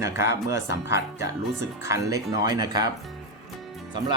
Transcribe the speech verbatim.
นะครับเมื่อสัมผัสจะรู้สึกคันเล็กน้อยนะครับสำหรับ